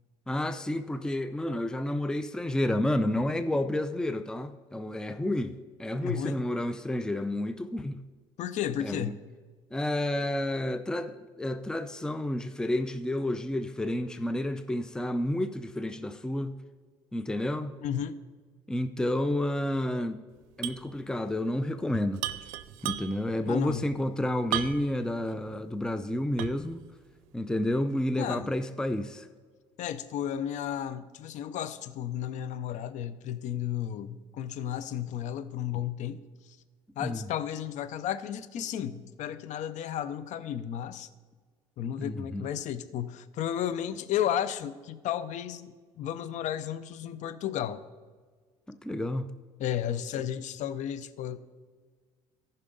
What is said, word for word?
Ah, sim, porque, mano, eu já namorei estrangeira. Mano, não é igual brasileiro, tá? É, um- é ruim. É É ruim você ruim? namorar um estrangeiro, é muito ruim. Por quê? Por É, quê? mu- é, tra- é tradição diferente, ideologia diferente, maneira de pensar muito diferente da sua, entendeu? Uhum. Então, ah, é muito complicado, eu não recomendo, entendeu? É Ah, bom você não. encontrar alguém é, da, do Brasil mesmo, entendeu? E levar para Ah, esse país. é, tipo, a minha. Tipo assim, eu gosto, tipo, na minha namorada, eu pretendo continuar assim com ela por um bom tempo. Ah, se Hum, talvez a gente vai casar, acredito que sim. Espero que nada dê errado no caminho, mas vamos ver como é que vai uhum. ser. Tipo, provavelmente, eu acho que talvez vamos morar juntos em Portugal. Ah, que legal. É, a- se a gente talvez, tipo,